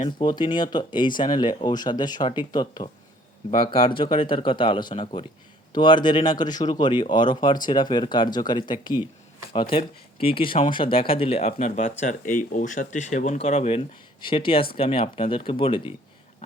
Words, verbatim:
প্রতিনিয়ত এই চ্যানেলে ঔষধের সঠিক তথ্য বা কার্যকারিতার কথা আলোচনা করি। তো আর দেরি না করে শুরু করি। অরোফার সিরাপের কার্যকারিতা কী, অতএব কী কী সমস্যা দেখা দিলে আপনার বাচ্চার এই ঔষধটি সেবন করাবেন সেটি আজকে আমি আপনাদেরকে বলে দিই।